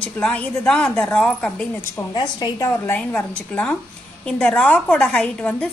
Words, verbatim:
வச்சுக்கலாம். இதுதான் அந்த ராக் அப்படின்னு வச்சுக்கோங்க. ஸ்ட்ரைட்டா ஒரு லைன் வரைஞ்சிக்கலாம். இந்த ராக்கோட ஹைட் வந்து